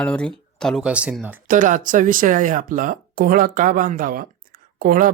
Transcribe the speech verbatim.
तालुका सिन्नर। तर आजचा विषय आहे आपला कोहळा का बांधावा। कोहळा